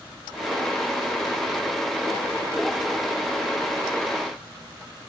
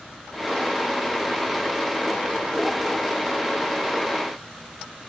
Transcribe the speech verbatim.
(no speech)